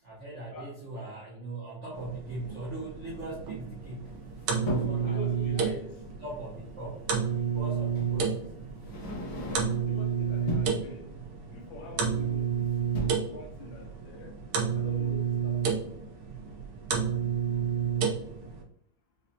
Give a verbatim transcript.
I've heard that these who are, you know, on top of the game. So although Lagos takes the cake, this one has the uh, top of the top because of the process. Because things that they are doing before, I was one thing that uh, I don't know.